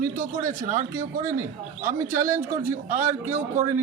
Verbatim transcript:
উনি তো করেছেন, আর কেউ করেনি। আমি চ্যালেঞ্জ করছি, আর কেউ করেনি।